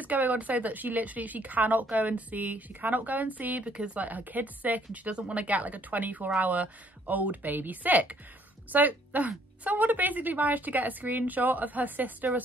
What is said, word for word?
going on to say that she literally she cannot go and see she cannot go and see because like her kid's sick and she doesn't want to get like a twenty-four hour old baby sick. So someone had basically managed to get a screenshot of her sister